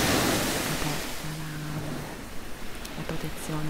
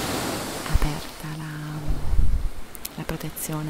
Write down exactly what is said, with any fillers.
aperta la, la protezione